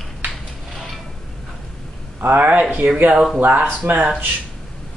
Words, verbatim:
Alright, here we go. Last match.